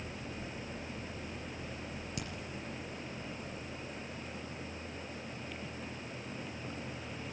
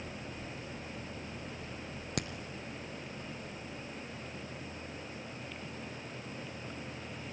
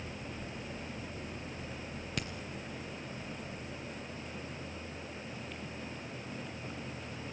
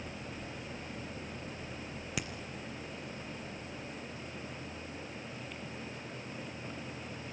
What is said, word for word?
(no speech)